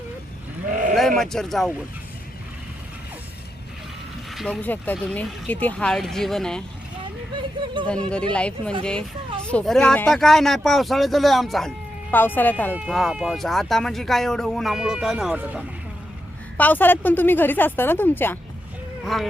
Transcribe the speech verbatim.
लय मच्छरचं अवघड. बघू शकता तुम्ही किती हार्ड जीवन आहे. धनगरी लाईफ म्हणजे सोपं नाही. आता काय नाही, पावसाळ्यात लय आमचा हाल. पावसाळ्यात आलो हा पावसा. आता म्हणजे काय एवढं उन्हामुळं काय नाही वाटत आम्हाला. पावसाळ्यात पण तुम्ही घरीच असता ना तुमच्या? हा